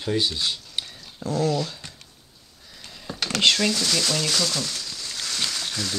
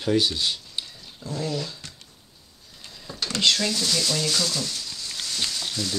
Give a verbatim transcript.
pieces. Oh, they shrink a bit when you cook them.